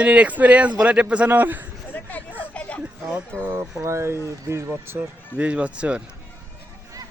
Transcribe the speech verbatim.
Experience বুলেটে পেছানোর? তাও তো প্রায় বিশ বছর। বিশ বছর।